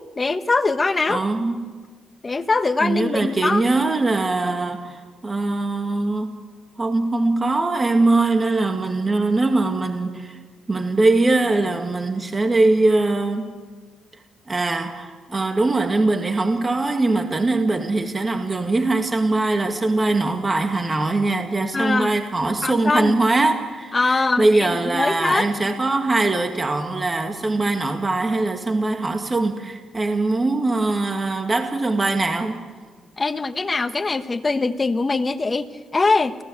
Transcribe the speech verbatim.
Để em search thử coi nào. Ờ, Để em search thử coi hình như Ninh là Bình chị có. nhớ là ờ, không không có em ơi, nên là mình ờ, nếu mà mình mình đi á, là mình sẽ đi ờ, à ờ, đúng rồi, Ninh Bình thì không có, nhưng mà tỉnh Ninh Bình thì sẽ nằm gần với hai sân bay là sân bay Nội Bài Hà Nội nha, và sân À, bay Thọ Thọ Xuân Thanh Xuân. Hóa. À, Bây em giờ mới là search. em sẽ có hai lựa chọn là sân bay Nội Bài hay là sân bay Thọ Xuân. Em muốn ờ, đáp xuống sân bay nào? Ê, nhưng mà cái nào cái này phải tùy lịch trình của mình nha chị. Ê,